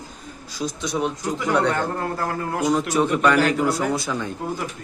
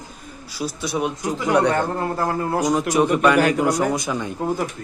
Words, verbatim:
সুস্থ সবল চোখগুলো দেখেন, কোনো চোখে পায় নাই, কোনো সমস্যা নাই।